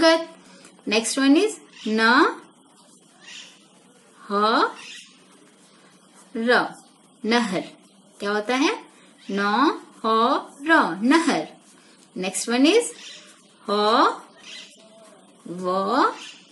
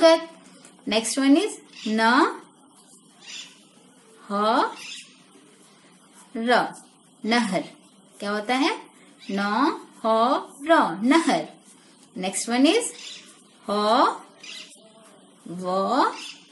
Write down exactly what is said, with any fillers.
Good. Next one is na, ha, ra. नहर. क्या होता है? ना, हा, र. नहर. Next one is ha, va,